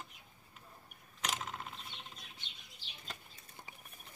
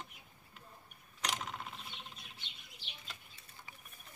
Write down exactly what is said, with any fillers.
(no speech)